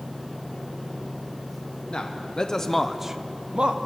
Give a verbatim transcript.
Now, let us march. March!